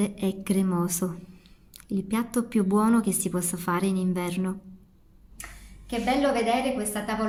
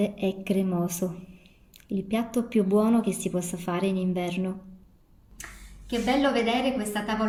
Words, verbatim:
È cremoso, il piatto più buono che si possa fare in inverno. Che bello vedere questa tavola